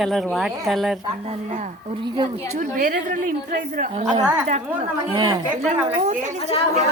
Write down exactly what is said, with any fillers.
colour what colour ಅಲ್ಲ ಅವ್ರಿಗೆ ಚೂರು ಬೇರೆದ್ರಲ್ಲಿ ಇಂಟ್ರೆಸ್ಟ್ ಇದ್ರು